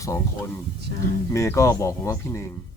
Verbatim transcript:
สองคนเมย์ก็บอกผมว่าพี่เน่ง